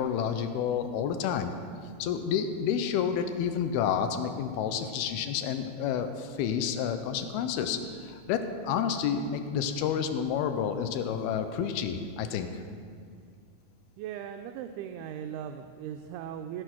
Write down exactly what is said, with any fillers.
logical all the time. So they, they show that even gods make impulsive decisions and uh, face uh, consequences. That honesty makes the stories memorable instead of uh, preachy, I think. Yeah, another thing I love is how weird